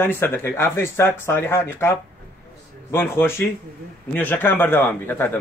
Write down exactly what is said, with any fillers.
ثاني سردك افريج ساك صالحه نقاب بون خوشي نيوجكان بردوام بي هتا